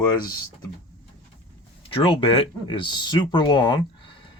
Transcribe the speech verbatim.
was the drill bit is super long,